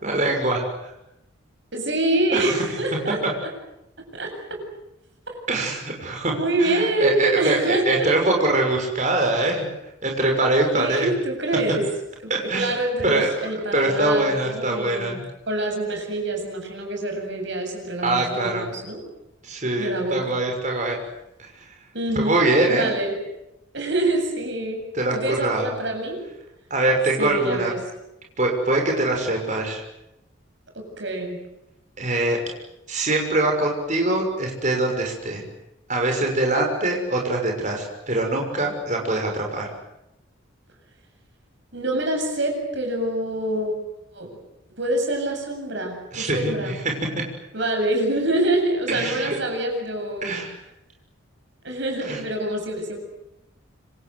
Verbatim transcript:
La lengua. Sí. Muy bien. Eh, eh, eh, Esta era un poco rebuscada, ¿eh? Entre pared y pared. ¿Tú crees? Claro, entonces el Pero, pero está buena, tajar está con, buena. con las mejillas, imagino que se referiría a eso entre las dos Ah, palmas, claro. ¿no? De Sí, la está boca. guay, está guay. Pues muy bien, Ujú, ¿eh? vale. Sí. Te la ¿Tú has tienes alguna para currado. mí? A ver, tengo Sí, ya alguna. ves. Pu- puede que te la sepas. Ok. Eh, siempre va contigo, esté donde esté. A veces delante, otras detrás, pero nunca la puedes atrapar. No me la sé, pero puede ser la sombra, tu Sí. sombra. Vale. O sea, no me la sabía, pero pero como si, si